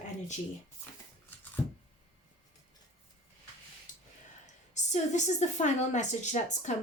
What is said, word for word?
energy. So this is the final message that's come